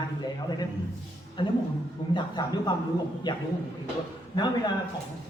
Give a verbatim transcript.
อยู่แล้วอะไรเงี้ยอันนี้ผมผมอยากถามด้วยความรู้ผมอยากรู้ของผมเองว่าณเวลาของ